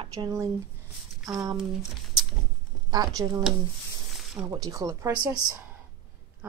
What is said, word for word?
journaling, um, art journaling, uh, what do you call it, process.